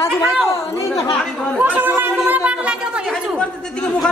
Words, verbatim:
आज भाइको अनि